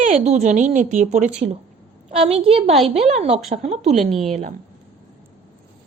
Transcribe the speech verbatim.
দুজনেই নেতিয়ে পড়েছিল। আমি গিয়ে বাইবেল আর নকশাখানা তুলে নিয়ে এলাম।